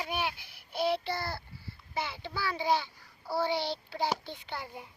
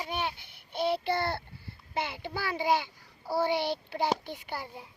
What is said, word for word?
है, एक बैट बांध रहा है और एक प्रैक्टिस कर रहा है।